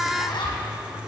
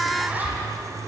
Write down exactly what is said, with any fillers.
(no speech)